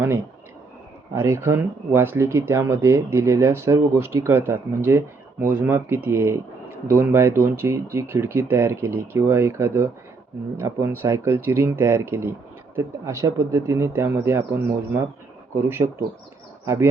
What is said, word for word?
आणि आरेखन वाचले की त्यामध्ये दिलेल्या सर्व गोष्टी कळतात. म्हणजे मोजमाप किती आहे, दोन बाय दोनची जी खिडकी तयार केली किंवा एखादं आपण सायकलची रिंग तयार केली तर अशा पद्धतीने त्यामध्ये आपण मोजमाप करू शकतो. अभियंता